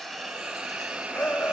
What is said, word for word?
(no speech)